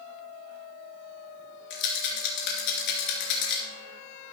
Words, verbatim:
(no speech)